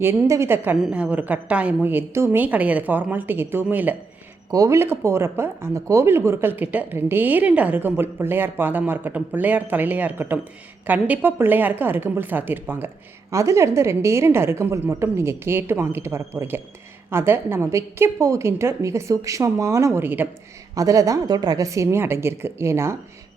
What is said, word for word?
எந்தவித கண் ஒரு கட்டாயமோ எதுவுமே கிடையாது, ஃபார்மாலிட்டி எதுவுமே இல்லை. கோவிலுக்கு போகிறப்ப அந்த கோவில் குருக்கள் கிட்ட ரெண்டே ரெண்டு அருகம்புல், பிள்ளையார் பாதமாக இருக்கட்டும், பிள்ளையார் தலையிலையாக இருக்கட்டும், கண்டிப்பாக பிள்ளையாருக்கு அருகம்புல் சாத்தியிருப்பாங்க. அதிலிருந்து ரெண்டே ரெண்டு அருகம்புல் மட்டும் நீங்கள் கேட்டு வாங்கிட்டு வர போகிறீங்க. அதை நம்ம வைக்க போகின்ற மிக சூக்ஷ்மமான ஒரு இடம், அதில் தான் அதோட ரகசியமே அடங்கியிருக்கு. ஏன்னா